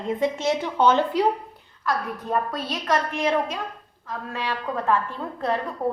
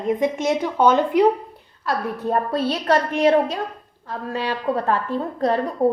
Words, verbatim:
Is it clear to all of you? अब देखिए आपको ये कर्व क्लियर हो गया। अब मैं आपको बताती हूँ कर्व